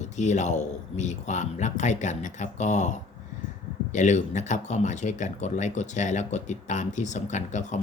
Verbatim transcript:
ที่เรามีความรักใคร่กันนะครับก็อย่าลืมนะครับเข้ามาช่วยกันกดไลค์กดแชร์แล้วกดติดตามที่สำคัญก็เข้า